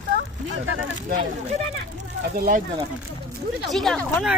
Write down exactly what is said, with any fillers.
আচ্ছা লাইট দেন এখন